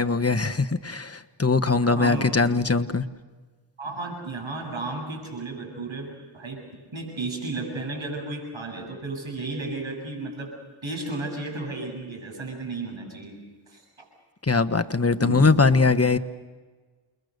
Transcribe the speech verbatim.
हो गया है तो वो खाऊँगा मैं आके हाँ, चांदनी चौक में। हाँ, हाँ, यहाँ राम के छोले-भटूरे भाई इतने टेस्टी लगते हैं ना कि अगर कोई खा ले तो फिर उसे यही लगेगा कि मतलब टेस्ट होना चाहिए तो भाई यहीं के जैसा, नहीं तो नहीं होना चाहिए। क्या बात है! मेरे तो मुँह में पानी आ गया।